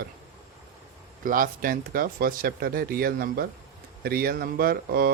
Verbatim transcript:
Class tenth का first chapter है real number. Real number और